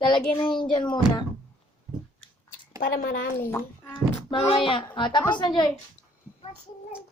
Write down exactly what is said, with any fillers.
Lalagyan na yun dyan muna. Para marami. Mamaya. Oh, tapos na, Joy.